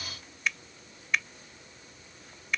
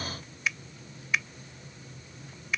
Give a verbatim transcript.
(no speech)